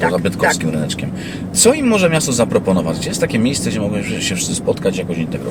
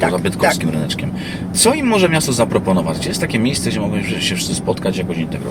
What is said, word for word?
tak, poza bydgoskim tak. ryneczkiem. Co im może miasto zaproponować? Gdzie jest takie miejsce, gdzie mogą się wszyscy spotkać, jakoś integrować?